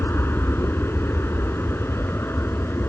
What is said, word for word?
(no speech)